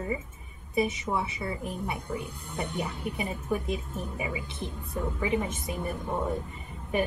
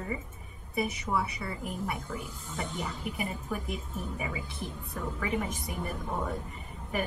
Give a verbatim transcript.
dishwasher and microwave. But yeah, you cannot put it in the Reckitt, so pretty much same with all